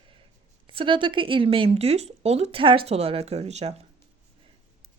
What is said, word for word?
Sıradaki ilmeğim düz, onu ters olarak öreceğim.